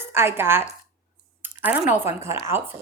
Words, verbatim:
I got, I don't know if I'm cut out for